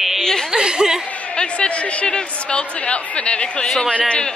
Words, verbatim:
Yeah. I said she should have spelt it out phonetically. For my name.